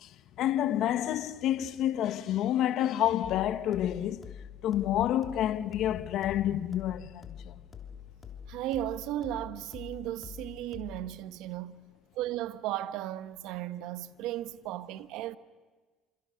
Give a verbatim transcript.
And the message sticks with us no matter how bad today is. Tomorrow can be a brand new adventure. I also loved seeing those silly inventions, you know, full of buttons and uh, springs popping everywhere.